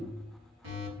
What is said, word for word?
(no speech)